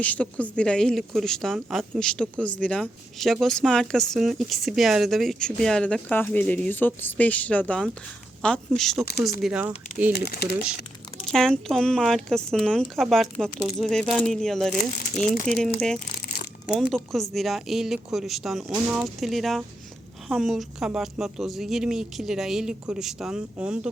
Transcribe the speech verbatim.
altmış dokuz lira elli kuruştan altmış dokuz lira. Jagos markasının ikisi bir arada ve üçü bir arada kahveleri yüz otuz beş liradan altmış dokuz lira elli kuruş. Kenton markasının kabartma tozu ve vanilyaları indirimde on dokuz lira elli kuruştan on altı lira. Hamur kabartma tozu yirmi iki lira elli kuruştan on dokuz